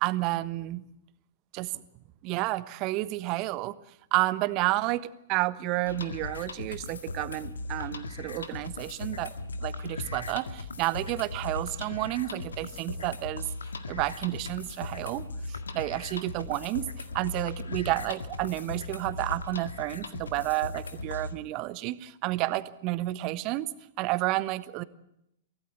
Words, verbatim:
and then just, yeah, crazy hail. Um, but now, like, our Bureau of Meteorology, which is like the government um, sort of organization that like predicts weather, now they give like hailstorm warnings. Like if they think that there's the right conditions for hail, they actually give the warnings. And so like we get like, I know most people have the app on their phone for the weather, like the Bureau of Meteorology, and we get like notifications, and everyone like